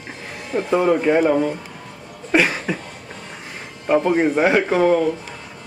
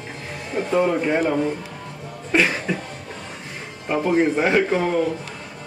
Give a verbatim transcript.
Es todo lo que es el amor. Papo, quizás como